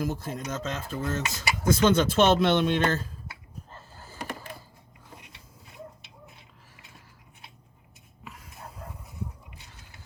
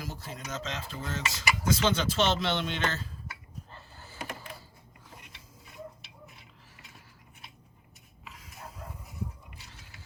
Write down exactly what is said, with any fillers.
And we'll clean it up afterwards. This one's a twelve millimeter.